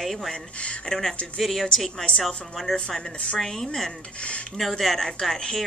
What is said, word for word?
when I don't have to videotape myself and wonder if I'm in the frame, and know that I've got hair